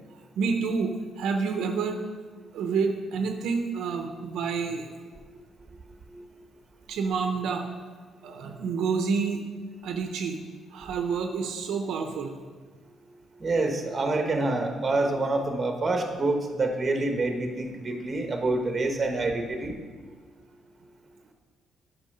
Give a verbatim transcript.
Me too. Have you ever read anything uh, by Chimamanda uh, Ngozi Adichie? Her work is so powerful. Yes, American uh, was one of the first books that really made me think deeply about race and identity.